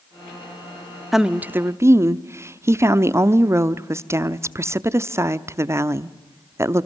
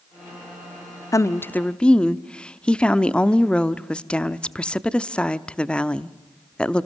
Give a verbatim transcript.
Coming to the ravine, he found the only road was down its precipitous side to the valley that looked